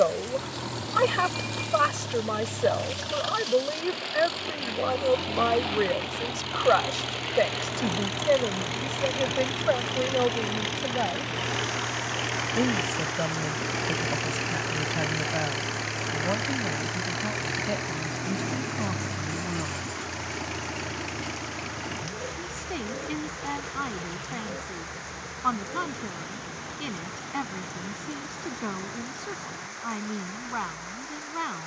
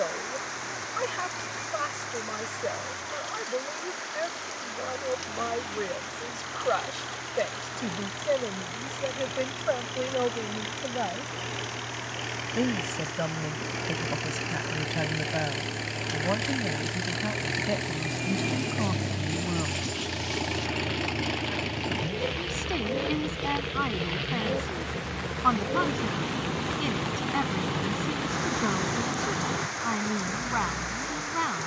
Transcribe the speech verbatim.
I have to plaster myself, for I believe every one of my ribs is crushed, thanks to the enemies that have been trampling over me tonight." "Please," said Dummling, taking off his cap and returning the bow, "I want to know if you can help me to get the most useful carpet in the world." Stink is an idle fancy. On the contrary, in it everything seems to go in a circle, I mean round and round.